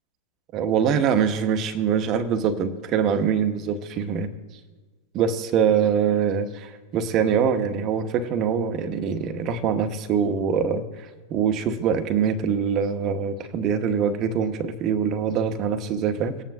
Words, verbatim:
والله لا، مش مش مش عارف بالظبط انت بتتكلم عن مين بالظبط فيهم يعني. بس آه، بس يعني اه يعني هو الفكرة ان هو يعني راح مع نفسه و- وشوف بقى كمية ال- التحديات اللي واجهته ومش عارف ايه، واللي هو ضغط على نفسه ازاي، فاهم.